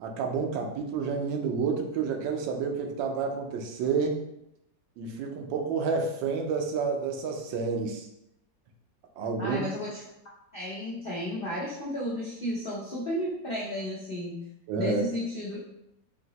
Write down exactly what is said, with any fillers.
acabou um capítulo, já emendo o outro, porque eu já quero saber o que, é que tá, vai acontecer e fico um pouco refém dessa, dessas séries. Algum... Ai, mas eu vou te falar, tem, tem vários conteúdos que são super me prendem, assim, nesse É, sentido.